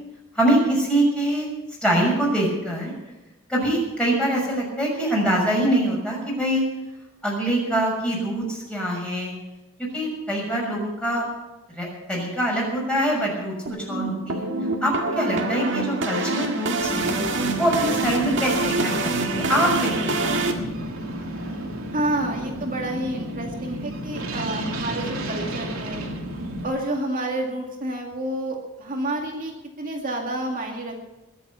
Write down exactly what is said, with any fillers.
हमें किसी के स्टाइल को देखकर कभी कई बार ऐसा लगता है कि अंदाज़ा ही नहीं होता कि भई अगले का की रूट्स क्या हैं? क्योंकि कई बार लोगों का रे तरीका अलग होता है बट रूट्स कुछ और होती हैं। आपको क्या लगता है कि जो कल्चरल रूट्स हैं, वो अपनी स्टाइल में कैसे डिफाइन करते हैं? आप कैसे डिफाइन करते हैं? हाँ, ये तो बड़ा ही इंटरेस्टिंग है कि अ, हमारा जो कल्चर है और जो हमारे रूट्स हैं वो हमारे लिए कितने ज़्यादा मायने रखते